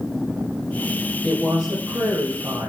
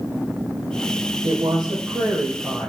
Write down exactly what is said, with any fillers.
It was the prairie fire.